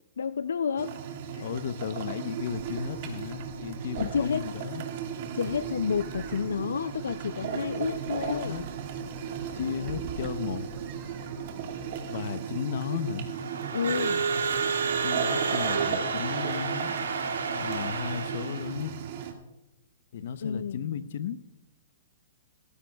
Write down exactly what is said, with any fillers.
Đâu có được. Ôi từ từ, hồi nãy chị kêu là chia hết mà. Chia, chia bằng chia hết, chia hết cho bột và trứng nó, tức là chỉ có hai ức thôi. Chia hết cho một và trứng nó hả? Ừ. Hai số lớn thì nó sẽ ừ. là chín mươi chín.